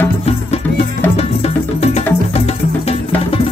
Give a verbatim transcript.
(no speech)